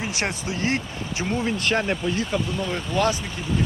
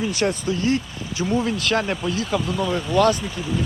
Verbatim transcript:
Він ще стоїть, чому він ще не поїхав до нових власників,